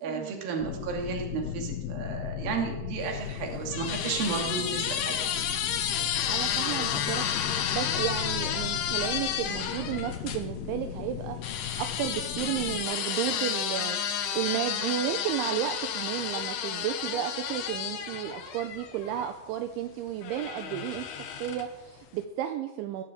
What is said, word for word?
آآ فكرة من أفكاري هي اللي اتنفّذت، فيعني دي آخر حاجة، بس ما خدتش المردود لسه الحقيقة. أنا فاهمة الفكرة، بس يعني من كلامِك المردود النفسي بالنسبة لِك هيبقى أكتر بكتير من المردود ال المادي، ويمكن مع الوقت كمان لمّا تثبتي بقى فكرة إن أنتِ الأفكار دي كلها أفكارِك أنتِ، ويبان قد إيه أنتِ شخصية بتساهمي في الموق